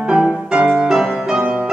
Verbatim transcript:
(no speech)